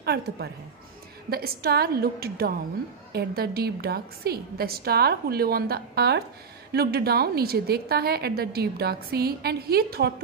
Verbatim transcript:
अर्थ पर है। The star looked down at the deep dark C. The star who live on the earth looked down नीचे देखता है at the deep dark C and he thought